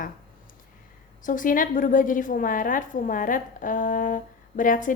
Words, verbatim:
Suksinet berubah jadi Fumarat, Fumarat uh, bereaksi